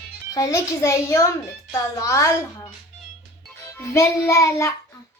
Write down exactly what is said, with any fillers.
خليكي زي امك طلعالها. فيلا لا.